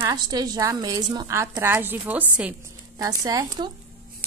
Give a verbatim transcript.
rastejar mesmo atrás de você, tá certo?